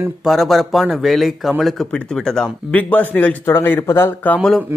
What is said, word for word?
பரபரப்பான வேலை கமலுக்கு பிடித்து விட்டதாம். பிக் பாஸ் நிகழ்ச்சி தொடங்க இருப்பதால் கமலும்